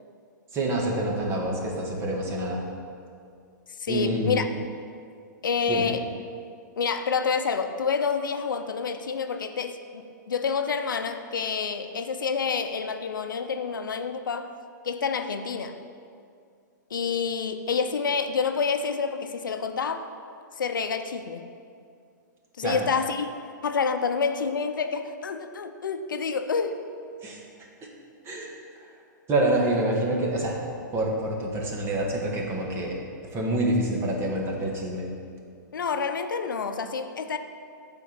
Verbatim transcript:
Sí, no, se te nota en la voz que está súper emocionada. Sí, mira, Y dime. eh, mira, pero te voy a decir algo. Tuve dos días aguantándome el chisme porque te- yo tengo otra hermana que ese sí es de el matrimonio entre mi mamá y mi papá, que está en Argentina. Y ella sí me, yo no podía decírselo porque si se lo contaba, se rega el chisme. Entonces yo Claro. estaba así, atragantándome el chisme entre que, "Ah, ah, ah, ah", ¿qué digo? Claro, no, y me imagino que, o sea, por, por tu personalidad siento que como que fue muy difícil para ti aguantarte el chisme. No, realmente no. O sea, sí está.